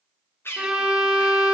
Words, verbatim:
(no speech)